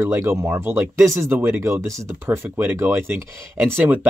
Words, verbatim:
Lego Marvel. Like, this is the way to go. This is the perfect way to go, I think. And same with